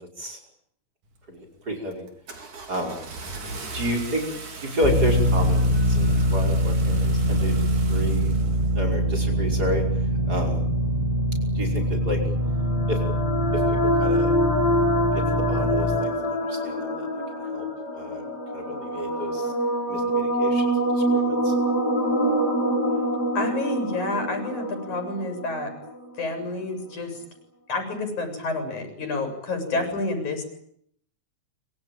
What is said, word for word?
That's pretty pretty heavy. Um, do you think do you feel like there's common reasons why our families tend to disagree um, or disagree, sorry? Um, do you think that like if if people kind of get to the bottom of those things and understand them, that it can help uh, kind of alleviate those miscommunications and disagreements? I mean, yeah, I think that the problem is that families just I think it's the entitlement, you know, because definitely in this